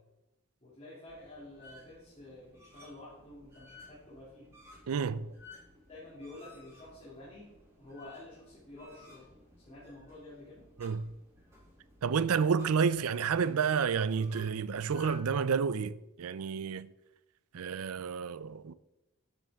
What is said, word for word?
وتلاقي فجاه البيتس بيشتغل لوحده وانت مش محتاج تبقى فيه. امم دايما بيقول لك ان الشخص الغني هو اقل شخص بيروح الشغل. سمعت المقوله دي قبل كده؟ امم طب وانت الورك لايف يعني حابب بقى يعني ت- يبقى شغلك ده مجاله ايه يعني؟ آه